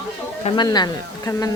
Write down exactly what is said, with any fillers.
คันมันนั่นคันมัน